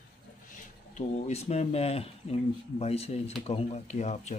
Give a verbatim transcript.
तो इसमें मैं भाई से इनसे कहूँगा कि आप जो